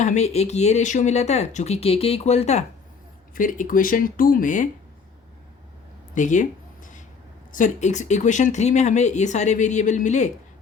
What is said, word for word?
हमें एक ये रेशियो मिला था जो कि के के इक्वल था। फिर इक्वेशन टू में देखिए सर इक्वेशन थ्री में हमें ये सारे वेरिएबल मिले,